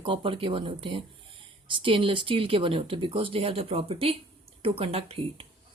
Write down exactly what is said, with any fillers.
Copper के बने होते हैं, स्टेनलेस स्टील के बने होते हैं, because they have the property to conduct heat.